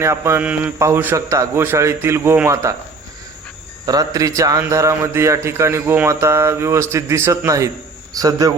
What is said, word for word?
आपण पाहू शकता गोशाळेतील गोमाता. रात्रीच्या अंधारामध्ये या ठिकाणी गोमाता व्यवस्थित दिसत नाहीत. सध्या